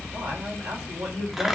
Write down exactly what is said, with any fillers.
No, I'm asking what you've done